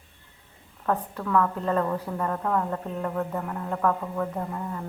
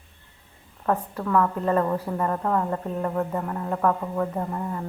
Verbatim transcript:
first మా పిల్లలు పోసిన తర్వాత వాళ్ళ పిల్లలు పోద్దామని వాళ్ళ పాపకు పోద్దామని